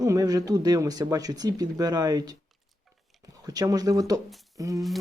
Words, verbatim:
Ну, ми вже тут дивимося, бачу, ці підбирають. Хоча, можливо, то...